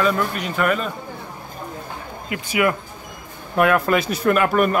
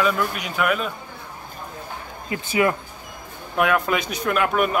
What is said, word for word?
Alle möglichen Teile gibt es hier. Naja, vielleicht nicht für ein Apfel und ein